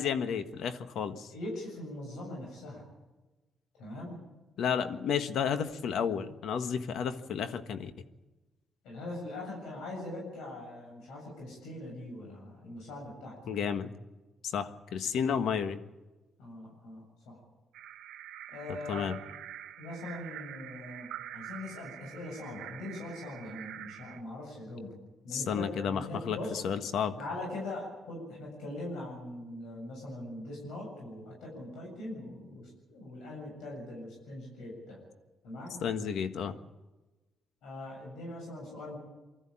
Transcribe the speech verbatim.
يعمل ايه في الاخر خالص؟ يكشف المنظمة نفسها. تمام. لا لا ماشي، ده هدفه في الاول، انا قصدي في هدفه في الاخر كان ايه؟ الهدف الآخر كان عايز يرجع آه، مش عارفة كريستينا دي ولا المساعدة بتاعته. جامد. صح، كريستينا ومايري. اه اه صح. طب آه تمام. مثلا آه عايزين نسأل أسئلة صعبة، اديني سؤال صعب يعني مش ه- ما اعرفش اجاوبه. استنى كده مخمخ يعني لك في بص، سؤال صعب. تعالى كده خد، احنا اتكلمنا عن آه، مثلا ديس نوت واتاك اون تايتن والانمي التالت ده اللي ستينج جيت ده. تمام. ستاينز جيت اه. آه اديني مثلا سؤال